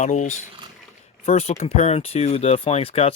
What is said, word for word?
models. First, we'll compare them to the Flying Scots